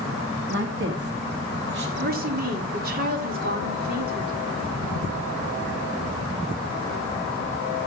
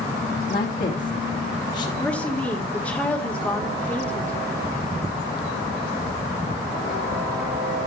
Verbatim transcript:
like this. Sh- Mercy me, the child has gone and fainted.